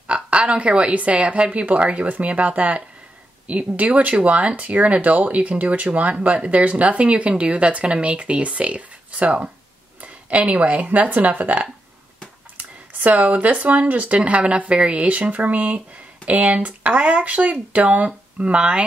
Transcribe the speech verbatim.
I don't care what you say. I've had people argue with me about that. You do what you want. You're an adult. You can do what you want, but there's nothing you can do that's going to make these safe. So anyway, that's enough of that. So this one just didn't have enough variation for me, and I actually don't mind